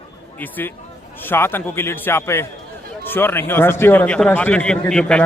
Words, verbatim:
इस सात अंकों की लीड से आप श्योर नहीं हो सकते, क्योंकि हमारे